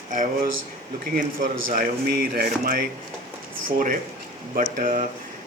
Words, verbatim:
I was looking in for Xiaomi Redmi four A, but uh,